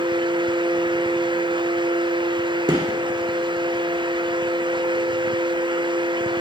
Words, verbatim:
(no speech)